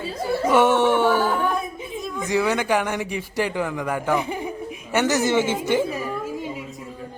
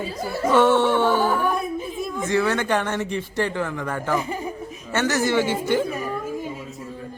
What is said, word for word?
ഓ ജീവനെ കാണാൻ ഗിഫ്റ്റ് ആയിട്ട് വന്നതാട്ടോ. എന്താ ജീവ ഗിഫ്റ്റ്?